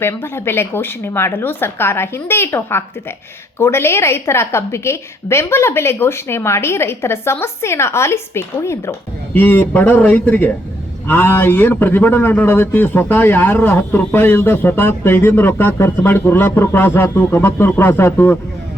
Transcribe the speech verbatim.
ಬೆಂಬಲ ಬೆಲೆ ಘೋಷಣೆ ಮಾಡಲು ಸರ್ಕಾರ ಹಿಂದೇಟು ಹಾಕ್ತಿದೆ. ಕೂಡಲೇ ರೈತರ ಕಬ್ಬಿಗೆ ಬೆಂಬಲ ಬೆಲೆ ಘೋಷಣೆ ಮಾಡಿ ರೈತರ ಸಮಸ್ಯೆಯನ್ನು ಆಲಿಸಬೇಕು ಎಂದರು. ಈ ಬಡ ರೈತರಿಗೆ ಆ ಏನು ಪ್ರತಿಭಟನೆ ನಡೆದೈತಿ, ಸ್ವತಃ ಯಾರು ಹತ್ತು ರೂಪಾಯಿ ಇಲ್ದ ಸ್ವತಃ ಕೈದಿಂದ ರೊಕ್ಕ ಖರ್ಚು ಮಾಡಿ ಕುರ್ಲಾಪುರ ಕ್ರಾಸ್ ಆಯ್ತು, ಕಮತ್ನೂರ್ ಕ್ರಾಸ್ ಆಯ್ತು,